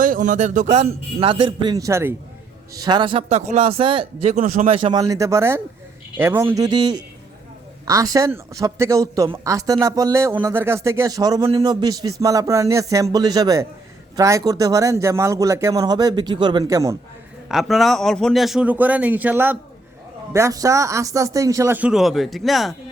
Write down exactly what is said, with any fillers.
ওনাদের দোকান নাদির প্রিন্ট শাড়ি সারা সপ্তাহ খোলা আছে, যে কোনো সময় এসে মাল নিতে পারেন। এবং যদি আসেন সব থেকে উত্তম, আসতে না পারলে ওনাদের কাছ থেকে সর্বনিম্ন বিশ পিস মাল আপনারা নিয়ে স্যাম্পল হিসাবে ট্রাই করতে পারেন যে মালগুলো কেমন হবে, বিক্রি করবেন কেমন। আপনারা অল্প নিয়ে শুরু করেন, ইনশাল্লাহ ব্যবসা আস্তে আস্তে ইনশাল্লাহ শুরু হবে, ঠিক না?